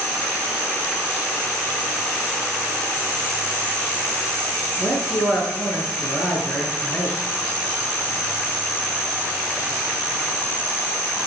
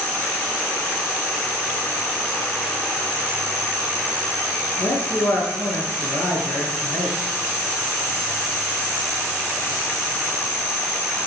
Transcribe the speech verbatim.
Let's see what our opponent's garage are. Nice.